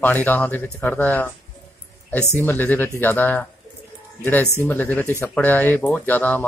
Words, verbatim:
पानी राहां दे विच खड़दा आ। एसी महल्ले दे विच ज़्यादा आ, जिहड़ा एसी महल्ले दे विच छप्पड़ आ, ये बहुत ज़्यादा